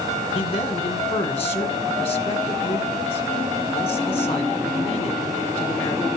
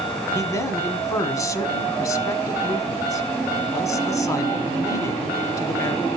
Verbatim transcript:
He then infers certain prospective movements, thus assigning a meaning to the paradigm.